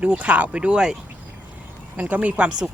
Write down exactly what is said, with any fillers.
ดูข่าวไปด้วยมันก็มีความสุข